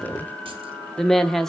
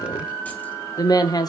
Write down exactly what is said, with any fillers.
The man has